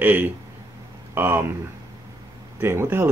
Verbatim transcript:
A, um, dang, what the hell is